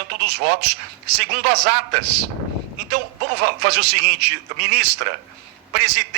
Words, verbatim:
dos votos segundo as atas. Então, vamos fazer o seguinte, ministra, presidente